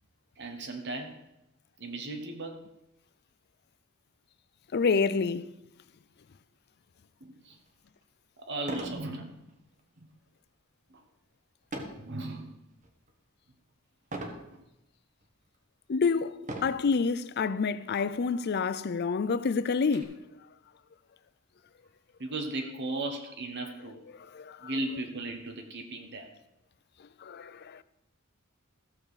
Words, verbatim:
and sometimes immediately bug. Rarely. Almost often. Do you at least admit iPhones last longer physically? Because they cost enough to guilt people into the keeping them.